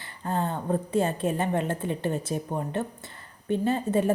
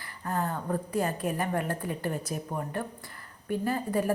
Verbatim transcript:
വൃത്തിയാക്കി എല്ലാം വെള്ളത്തിലിട്ട് വെച്ചേപ്പുണ്ട്. പിന്നെ ഇതെല്ലാം